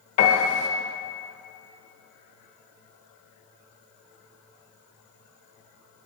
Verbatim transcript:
(no speech)